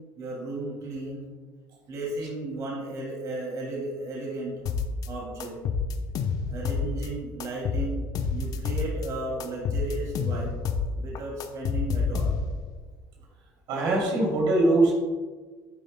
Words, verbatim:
your room clean, placing one ele- ele- elegant object, arranging lighting, you create a luxurious vibe without spending at all. I have seen hotel rooms